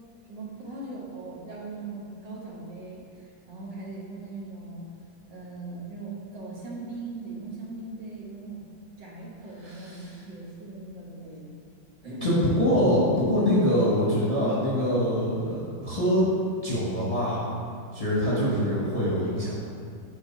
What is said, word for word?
Pronto,然后我要用高脚杯，然后还得用那种呃那种呃香槟，得用香槟杯，用窄口的那种铁质的那个杯。哎，这不过不过那个，我觉得那个呃喝酒的话，其实它就是会有影响。